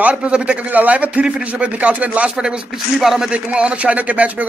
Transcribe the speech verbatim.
चार प्लेयर्स अभी तक लाइव थ्री फिनिश में दिखा चुके हैं। लास्ट फाइट पिछली बार हमें देखूंगा ऑनर चाइना के मैच में